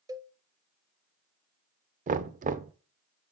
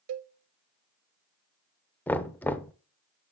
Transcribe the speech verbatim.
(no speech)